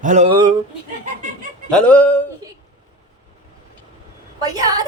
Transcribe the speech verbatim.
hello hello भैया